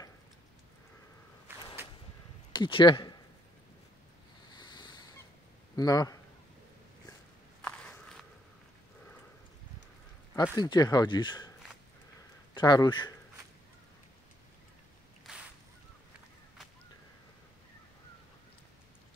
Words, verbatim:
Kicie. No. A ty gdzie chodzisz, Czaruś?